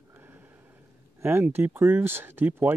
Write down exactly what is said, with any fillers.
And deep grooves, deep white.